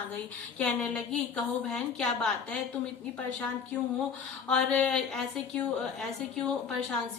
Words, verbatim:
आ गई, कहने लगी कहो बहन क्या बात है, तुम इतनी परेशान क्यों हो और ऐसे क्यों ऐसे क्यों परेशान